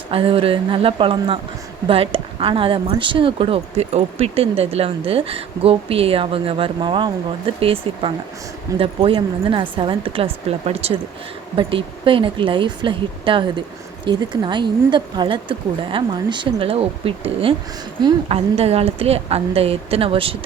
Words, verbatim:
அது ஒரு நல்ல பழம்தான். பட் ஆனால் அதை மனுஷங்க கூட ஒப்பி ஒப்பிட்டு இந்த இதில் வந்து கோபியை அவங்க வர்மாவாக அவங்க வந்து பேசியிருப்பாங்க. இந்த போயம் வந்து நான் செவன்த் கிளாஸ்க்குள்ளே படித்தது. பட் இப்போ எனக்கு லைஃப்பில் ஹிட் ஆகுது. எதுக்குன்னா இந்த பழத்து கூட மனுஷங்களை ஒப்பிட்டு அந்த காலத்துலேயே அந்த எத்தனை வருஷத்துக்கு